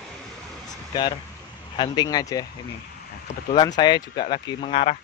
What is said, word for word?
sekedar hunting aja ini. Nah, kebetulan saya juga lagi mengarah